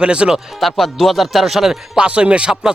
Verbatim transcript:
ফেলেছিল। তারপর দু হাজার তেরো সালের পাঁচই মে শাপলা